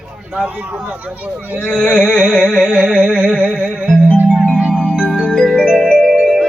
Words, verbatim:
નારજી